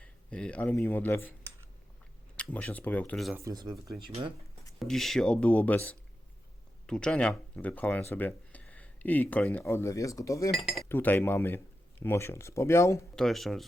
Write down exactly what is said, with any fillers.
Aluminium odlew, mosiąc powiał, który za chwilę sobie wykręcimy. Dziś się obyło bez tłuczenia, wypchałem sobie i kolejny odlew jest gotowy. Tutaj mamy mosiąc powiał, to jeszcze